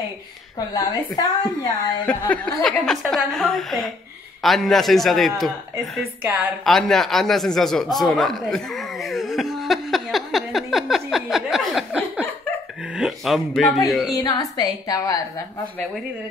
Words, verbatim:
con la vestaglia e la, la camicia da notte. Anna senza tetto. E ste scarpe. Anna, Anna senza so, oh, zona. Vabbè, dai, mamma mia, mi prendi in giro. Ma poi, no, aspetta, guarda, vabbè, vuoi ridere?